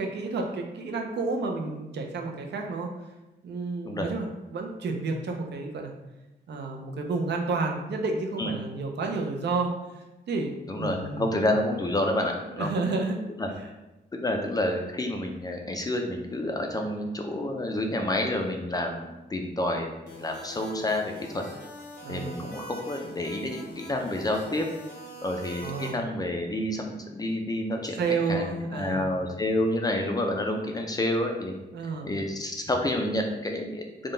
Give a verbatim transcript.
Cái kỹ thuật, cái kỹ năng cũ mà mình nhảy sang một cái khác nó, Đúng ừm, nói rồi. chung là vẫn chuyển việc trong một cái, gọi là, ờ, một cái vùng an toàn nhất định chứ không phải Ừm. là nhiều quá nhiều rủi ro. Thế thì, Đúng rồi, không, ừm thực ra nó cũng rủi ro đấy bạn ạ. Nó cũng tức là tức là tức là khi mà mình, à, ngày xưa thì mình cứ ở trong cái chỗ, ơ, dưới nhà máy rồi mình làm tìm tòi, mình làm sâu xa về kỹ thuật, thì mình cũng không có để ý đến những kỹ năng về giao tiếp, rồi thì những kỹ Ờ. năng về đi xăm x đi đi nói chuyện với khách hàng như Sale, thế à. nào, sale như thế này đúng rồi, bạn nói đúng, kỹ năng sale ấy. Thì Ờ. thì s sau khi mà mình nhận cái tức là